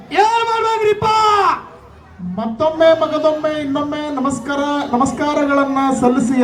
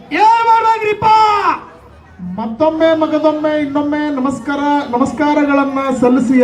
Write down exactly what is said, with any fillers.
ಏನ್ ಮಾಡ್ಬೇಕ್ರಿಪ್ಪ? ಮತ್ತೊಮ್ಮೆ ಮಗದೊಮ್ಮೆ ಇನ್ನೊಮ್ಮೆ ನಮಸ್ಕಾರ ನಮಸ್ಕಾರಗಳನ್ನ ಸಲ್ಲಿಸಿ